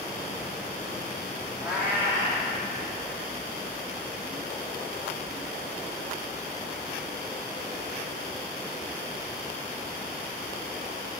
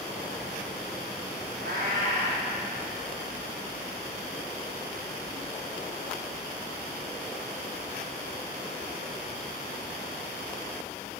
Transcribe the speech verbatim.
(no speech)